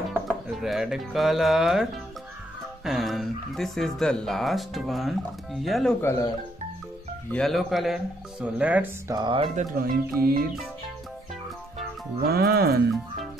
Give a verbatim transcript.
red color, and this is the last one, yellow color. Yellow color. So let's start the drawing, kids. One,